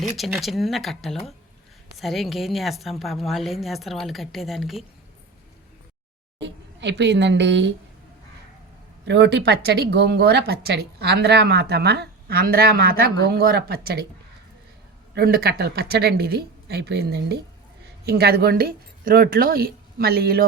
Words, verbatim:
చిన్న చిన్న కట్టలు. సరే ఇంకేం చేస్తాం, పాపం వాళ్ళు ఏం చేస్తారు వాళ్ళు కట్టేదానికి. అయిపోయిందండి రోటి పచ్చడి, గోంగూర పచ్చడి. ఆంధ్రామాతమా ఆంధ్రామాత గోంగూర పచ్చడి, రెండు కట్టల పచ్చడి అండి ఇది. అయిపోయిందండి. ఇంకా అదిగోండి రోట్లో మళ్ళీ ఈలో